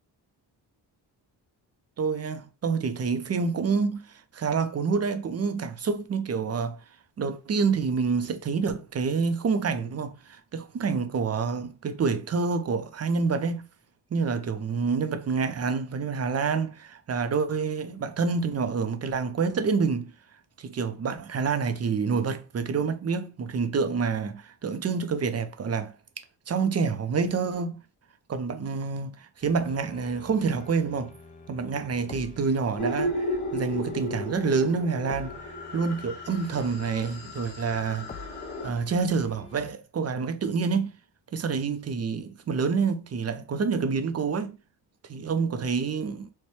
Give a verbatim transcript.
tôi à, tôi thì thấy phim cũng khá là cuốn hút đấy, cũng cảm xúc như kiểu ờ, đầu tiên thì mình sẽ thấy được cái khung cảnh đúng không, cái khung cảnh của cái tuổi thơ của hai nhân vật ấy, như là kiểu nhân vật Ngạn và nhân vật Hà Lan là đôi bạn thân từ nhỏ ở một cái làng quê rất yên bình. Thì kiểu bạn Hà Lan này thì nổi bật với cái đôi mắt biếc, một hình tượng mà tượng trưng cho cái vẻ đẹp gọi là trong trẻo ngây thơ. Còn bạn khiến bạn Ngạn này không thể nào quên đúng không, còn bạn Ngạn này thì từ nhỏ đã dành một cái tình cảm rất lớn đối với Hà Lan, luôn kiểu âm thầm này, rồi là ờ, che chở bảo vệ cô gái một cách tự nhiên ấy. Thế sau đấy thì khi mà lớn lên thì lại có rất nhiều cái biến cố ấy. Thì ông có thấy